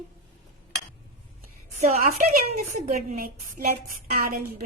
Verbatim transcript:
So after giving this a good mix, let's add a little bit